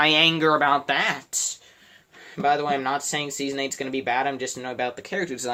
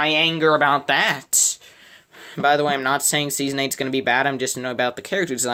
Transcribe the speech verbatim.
my anger about that. By the way, I'm not saying Season eight's going to be bad, I'm just knowing about the character design.